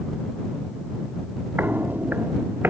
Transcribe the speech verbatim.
(no speech)